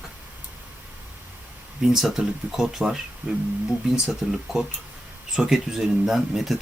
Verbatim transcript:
bin satırlık bir kod var ve bu bin satırlık kod soket üzerinden meta